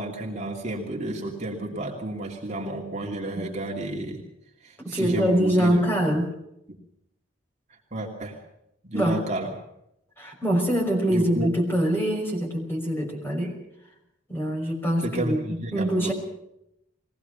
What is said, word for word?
en train de danser un peu, de sauter un peu partout. Moi, je suis dans mon coin, je les regarde et Tu si j'aime étais du genre beauté, calme. ouais, du genre Bon, calme. bon, c'était un Du plaisir de te coup, parler. C'était un plaisir de te parler. Euh, Je pense que c'était un plaisir une prochaine, également.